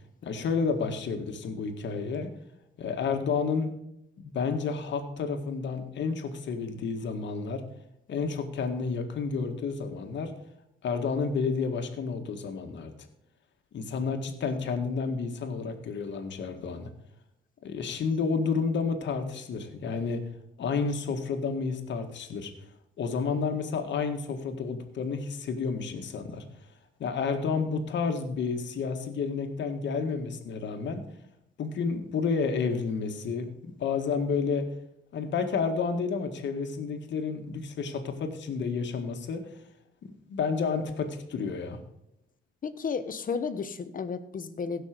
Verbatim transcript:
Yani şöyle de başlayabilirsin bu hikayeye. Erdoğan'ın bence halk tarafından en çok sevildiği zamanlar, en çok kendine yakın gördüğü zamanlar Erdoğan'ın belediye başkanı olduğu zamanlardı. İnsanlar cidden kendinden bir insan olarak görüyorlarmış Erdoğan'ı. Şimdi o durumda mı tartışılır? Yani aynı sofrada mıyız tartışılır. O zamanlar mesela aynı sofrada olduklarını hissediyormuş insanlar. Ya Erdoğan bu tarz bir siyasi gelenekten gelmemesine rağmen bugün buraya evrilmesi, bazen böyle hani belki Erdoğan değil ama çevresindekilerin lüks ve şatafat içinde yaşaması bence antipatik duruyor ya. Peki şöyle düşün, evet biz belediye